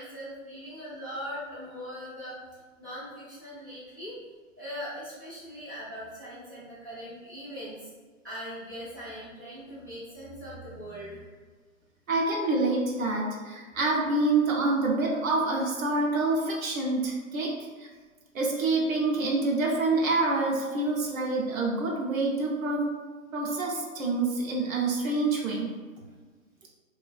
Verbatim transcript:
myself reading a lot more the non-fiction lately, uh, especially about science and the current events. I guess I am trying to make sense of the world. I can relate to that. I've been on the bit of a historical fiction kick. Escaping into different eras feels like a good way to pro- process things in a strange way.